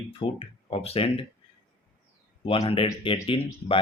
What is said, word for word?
foot of sand one hundred eighteen by